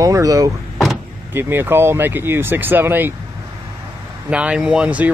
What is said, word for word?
Owner though, give me a call, make it you, six seven eight, nine one zero